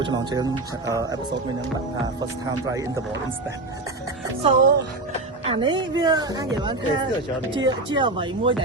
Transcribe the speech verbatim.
Trong trên uh, episode mình đang là first time try interval instead. So, anh ấy bây giờ anh hiểu anh chia chia vậy mua